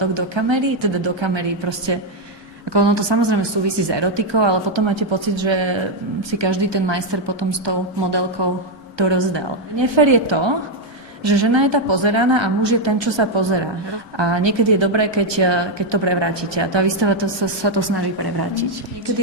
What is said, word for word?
do kamery, teda do kamery proste, ako ono to samozrejme súvisí s erotikou, ale potom máte pocit, že si každý ten majster potom s tou modelkou to rozdal. Nefér je to, že žena je tá pozeraná a muž je ten, čo sa pozerá. A niekedy je dobré, keď, keď to prevrátite. A tá výstava to sa, sa to snaží prevrátiť. Niekedy